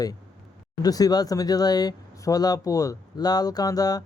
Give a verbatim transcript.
दुसरी बात समजत आहे सोलापूर. लाल कांदा